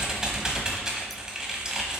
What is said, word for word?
(no speech)